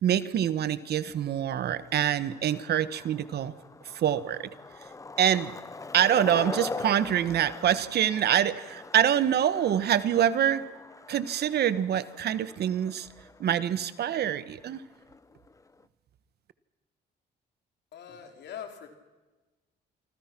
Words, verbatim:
make me want to give more and encourage me to go forward. And I don't know, I'm just pondering that question. I, I don't know. Have you ever considered what kind of things might inspire you? Uh, yeah, for